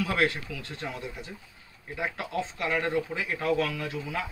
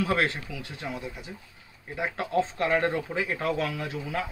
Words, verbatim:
ভাবে এসে পৌঁছেছে আমাদের কাছে। এটা একটা অফ কালারের ওপরে, এটাও গঙ্গা যমুনা,